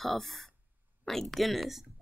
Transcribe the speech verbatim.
tough. My goodness.